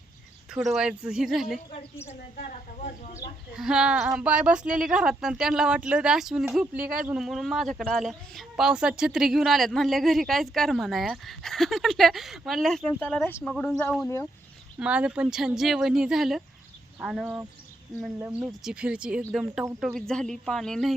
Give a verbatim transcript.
थोडं व्हायचं ही झाले. हा बाय बसलेली घरात त्यांना वाटलं अश्विनी झोपली काय जणू म्हणून माझ्याकडे आल्या. पावसात छत्री घेऊन आल्यात. म्हणल्या घरी काहीच कर म्हणाया. म्हणल्या म्हणल्या असल्या त्याला रेशमाकडून जाऊन येऊ. माझं पण छान जेवणही झालं आणि म्हणलं मिरची फिरची एकदम टवटवीत झाली. पाणी नाही